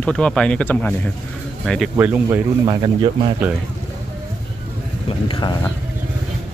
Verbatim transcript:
ทั่วๆไปนี่ก็จะมาเนี่ยครับในเด็กวัยรุ่นวัยรุ่นมากันเยอะมากเลยร้านค้า